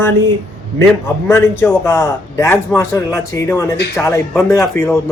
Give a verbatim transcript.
అని మేము అభిమానించే ఒక డ్యాన్స్ మాస్టర్ ఇలా చేయడం అనేది చాలా ఇబ్బందిగా ఫీల్ అవుతుంది.